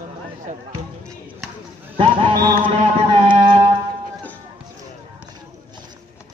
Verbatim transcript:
Satu.